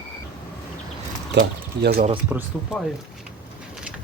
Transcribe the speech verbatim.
Так, я зараз приступаю.